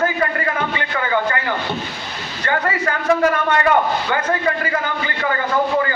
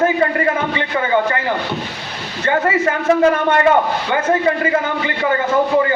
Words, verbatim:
ही country का नाम click करेगा चाइना, जैसे ही सैमसंग का नाम आएगा वैसे ही कंट्री का नाम क्लिक करेगा साउथ कोरिया।